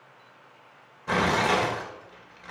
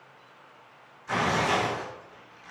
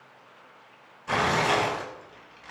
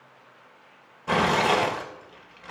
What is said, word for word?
(no speech)